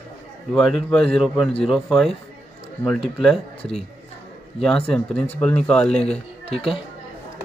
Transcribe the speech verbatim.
Divided by zero point zero five multiply three. यहाँ से हम प्रिंसिपल निकाल लेंगे, ठीक है।